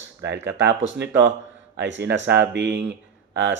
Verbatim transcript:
Dahil katapos nito ay sinasabing uh,